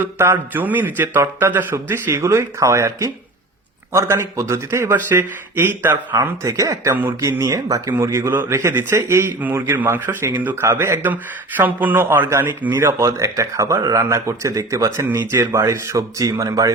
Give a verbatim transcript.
তার জমির যে তরতাজা সবজি সেগুলোই খাওয়ায় আর কি অর্গানিক পদ্ধতিতে। এবার সে এই তার ফার্ম থেকে একটা মুরগি নিয়ে বাকি মুরগিগুলো রেখে দিচ্ছে। এই মুরগির মাংস সে কিন্তু খাবে, একদম সম্পূর্ণ অর্গানিক নিরাপদ একটা খাবার রান্না করছে। দেখতে পাচ্ছেন নিজের বাড়ির সবজি, মানে বাড়ির